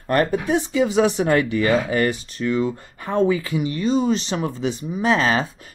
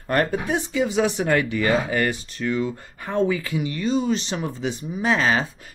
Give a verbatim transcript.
All right, but this gives us an idea as to how we can use some of this math